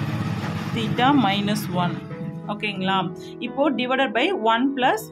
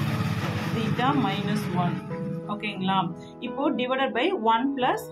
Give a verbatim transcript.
theta minus one. ஓகேங்களா? இப்போ divided by one plus